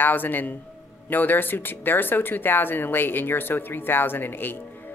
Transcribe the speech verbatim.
thousand and no, they're so they're so two thousand and late, and you're so three thousand and eight.